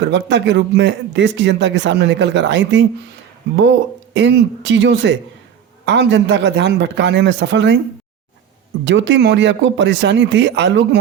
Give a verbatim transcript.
प्रवक्ता के रूप में देश की जनता के सामने निकल कर आई थी, वो इन चीज़ों से आम जनता का ध्यान भटकाने में सफल रहीं। ज्योति मौर्य को परेशानी थी आलोक